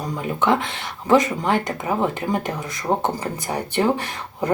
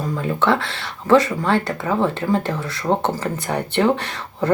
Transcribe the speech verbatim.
малюка, або ж ви маєте право отримати грошову компенсацію у